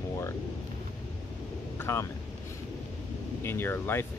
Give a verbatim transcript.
more common in your life